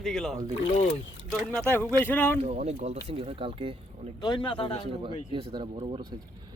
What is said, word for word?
মাথায় হুগাইছো না অনেক গলদা চিংড়ি হয় কালকে অনেক দইন মাথাটা হুগাইছে তারা বড় বড় সাইজ